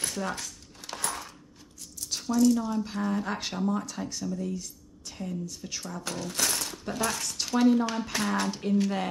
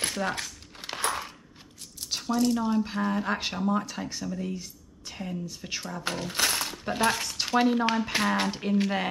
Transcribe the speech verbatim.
So that's twenty-nine pounds. Actually, I might take some of these tens for travel. But that's twenty-nine pounds in there.